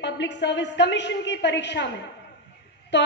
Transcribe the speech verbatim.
public service commission की परीक्षा में तो